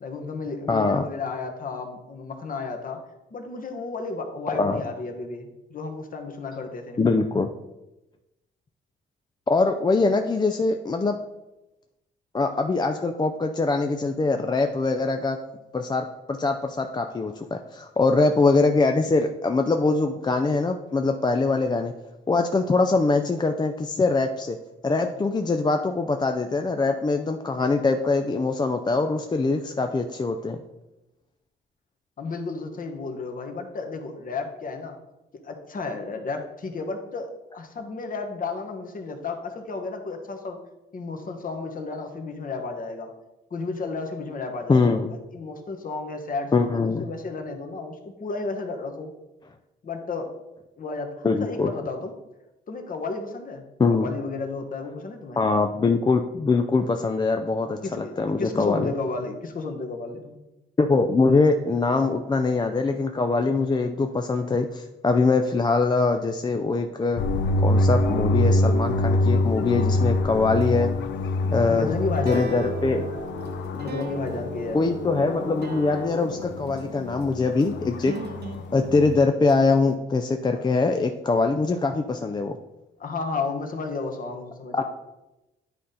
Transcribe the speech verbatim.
Like उनका मिल, मिलन हाँ। वगैरह आया था, मखना आया था, बट मुझे वो वाली वाइब नहीं आ हाँ रही अभी भी, जो हम उस टाइम पे सुना करते थे। बिल्कुल। और वही है ना कि जैसे मतलब अ, अभी आजकल पॉप कल्चर आने के चलते रैप वगैरह का प्रसार प्रचार प्रसार काफी हो चुका है। और रैप वगैरह के आने से मतलब वो जो गाने हैं ना, मतलब पहले वाले गाने, वो आजकल थोड़ा सा मैचिंग करते हैं किससे, रैप से। रैप क्योंकि जज्बातों को बता देते हैं ना, रैप में एकदम कहानी टाइप का एक इमोशन होता है और उसके लिरिक्स काफी अच्छे होते हैं। हम बिल्कुल तो सही बोल रहे हो भाई, बट देखो रैप क्या है ना, कि अच्छा है रैप, ठीक है, बट सब में रैप डालना ना मुझे सही नहीं लगता। अब आजकल क्या हो गया ना, कोई अच्छा सा इमोशनल सॉन्ग भी चल रहा है ना, उसके बीच में रैप आ जाएगा, कुछ भी चल रहा है उसके बीच में रैप आ जाएगा। हम्म। भाई इमोशनल सॉन्ग है, सैड सॉन्ग है, तो उसे हम्म। वैसे रहने दो ना, उसको पूरा ही वैसे रखो। बट वो आ जाता। अच्छा एक बात बिल्कुल। बताओ, तुम तुम्हें कव्वाली पसंद है? हम्म। कव्वाली वगैरह जो होता है वो पसंद है तुम्हें? हाँ बिल्कुल बिल्कुल पसंद है यार, बहुत किस अच्छा लगता है मुझे किसको सुनते कव्वाली। हो कव्वाली, किसको सुनते हो कव्वाली तुम? देखो मुझे नाम उतना नहीं याद है, लेकिन कव्वाली मुझे एक दो पसंद थे। अभी मैं फिलहाल अ, जैसे वो एक अ, कौन सा मूवी है, सलमान खान की एक मूवी है जिसमें एक कव्वाली है, अ, बजरंगी तेरे भाईजान, दर पे। बजरंगी भाईजान की है। कोई तो है, मतलब मुझे याद नहीं आ रहा उसका कव्वाली का नाम मुझे अभी एग्जैक्ट। तेरे दर पे आया हूँ कैसे करके है एक कव्वाली, मुझे काफी पसंद है वो। हाँ हाँ, वो मैं समझ गया, वो सॉन्ग समझ गया।